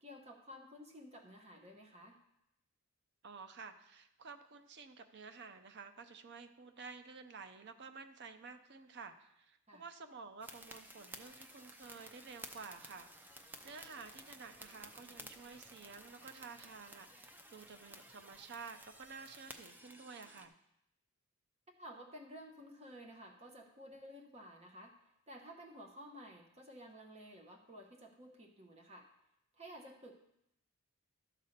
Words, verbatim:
เกี่ยวกับความคุ้นชินกับเนื้อหาด้วยไหมคะอ๋อค่ะความคุ้นชินกับเนื้อหานะคะก็จะช่วยให้พูดได้ลื่นไหลแล้วก็มั่นใจมากขึ้นค่ะเพราะว่าสค่ะมองอะประมวลผลเรื่องที่คุ้นเคยได้เร็วกว่าค่ะเนื้อหาที่ถนัดนะคะก็ยังช่วยเสียงแล้วก็ท่าทางอะดูจะเป็นธรรมชาติแล้วก็น่าเชื่อถือขึ้นด้วยอะค่ะ ถ้าถามว่าเป็นเรื่องคุ้นเคยนะคะก็จะพูดได้ลื่นกว่านะคะแต่ถ้าเป็นหัวข้อใหม่ก็จะยังลังเลหรือว่ากลัวที่จะพูดผิดอยู่นะคะถ้าอยากจะฝึก